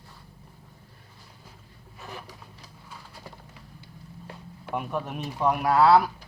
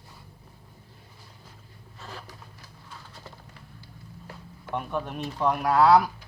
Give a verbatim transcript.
ฟองก็จะมีฟองน้